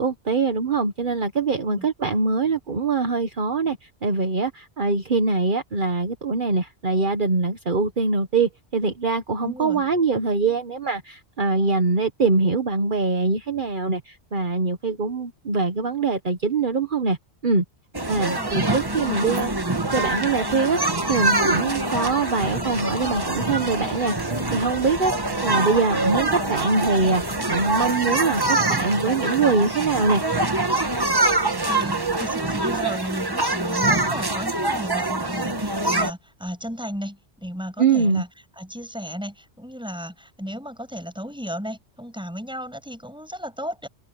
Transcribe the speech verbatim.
tốt tí rồi, đúng hông? Cho nên là cái việc mà Ừm. kết bạn mới là cũng, ơ, hơi khó nè, tại vì á, ờ, khi này á là cái tuổi này nè, là gia đình là cái sự ưu tiên đầu tiên, thì thiệt ra cũng hông Đúng có rồi. quá nhiều thời gian để mà, ờ, dành để tìm hiểu bạn bè như thế nào nè, và nhiều khi cũng về cái vấn đề tài chính nữa, đúng hông nè? Ừm, à, thì trước khi mình đưa cho bạn cái lời khuyên á, thì mình cũng có vài cái câu hỏi để mà hỏi thêm về bạn nè. Thì hông biết á là bây giờ bạn muốn kết bạn thì, à, bạn mong muốn là kết bạn với những người như thế nào nè? Bây giờ thì mình muốn là có những người mà thật sự là, à, chân thành này, để mà có thể Ừm. là, à, chia sẻ này, cũng như là nếu mà có thể là thấu hiểu này, thông cảm với nhau nữa thì cũng rất là tốt nữa.